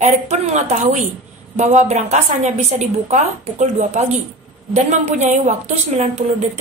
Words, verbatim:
Eric pun mengetahui bahwa brankas hanya bisa dibuka pukul dua pagi dan mempunyai waktu sembilan puluh detik